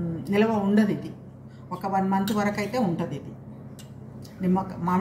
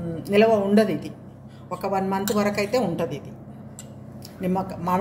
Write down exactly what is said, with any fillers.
నిల్వ ఉండదు. ఇది ఒక వన్ మంత్ వరకు అయితే ఉంటుంది. ఇది నిమ్మకాయ